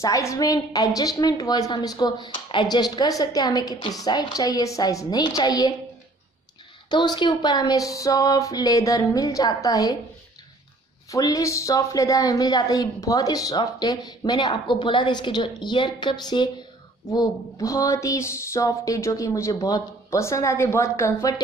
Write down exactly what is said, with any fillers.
Size में adjustment wise हम इसको एडजस्ट कर सकते हैं, हमें कितनी साइज चाहिए, साइज नहीं चाहिए, तो उसके ऊपर हमें सॉफ्ट लेदर मिल जाता है। फुल्ली सॉफ्ट लेदर हमें मिल जाता है, बहुत ही सॉफ्ट है। मैंने आपको बोला था इसके जो ईयर कप्स है वो बहुत ही सॉफ्ट है, जो कि मुझे बहुत पसंद आते हैं, बहुत कंफर्टेबल